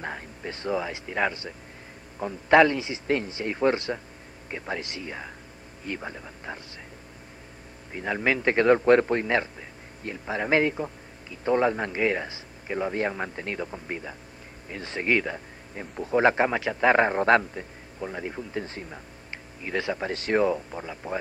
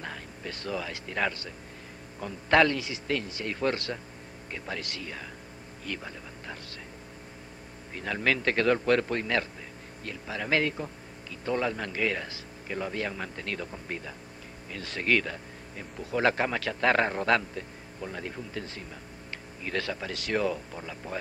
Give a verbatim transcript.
empezó a estirarse con tal insistencia y fuerza que parecía iba a levantarse. Finalmente quedó el cuerpo inerte y el paramédico quitó las mangueras que lo habían mantenido con vida. Enseguida empujó la cama chatarra rodante con la difunta encima y desapareció por la puerta.